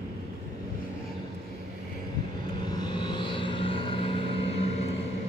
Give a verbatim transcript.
(no speech)